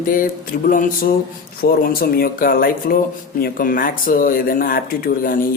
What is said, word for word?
అయితే triple ones four ones మీ యొక్క లైఫ్లో మీ యొక్క మ్యాథ్స్ ఏదైనా యాప్టిట్యూడ్ కానీ